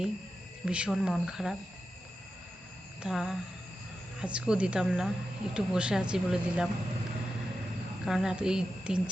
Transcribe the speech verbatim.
ভীষণ মন খারাপ, তা আজকেও দিতাম না, একটু বসে আছি বলে দিলাম, কারণ এত এই তিন